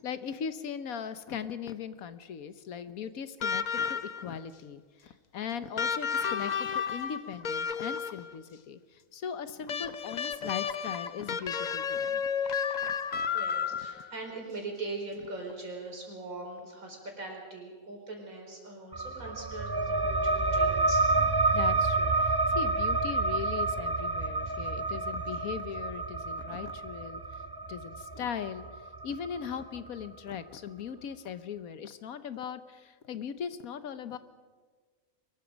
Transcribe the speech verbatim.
Like if you see in uh, Scandinavian countries, like beauty is connected to equality, and also it is connected to independence and simplicity. So a simple, honest lifestyle is beautiful to them. Yes, and in Mediterranean cultures, warmth, hospitality, openness are also considered as a beautiful traits. That's true. See, beauty really is everywhere, okay? It is in behavior, it is in ritual, it is in style, even in how people interact. So, beauty is everywhere. It's not about, like, beauty is not all about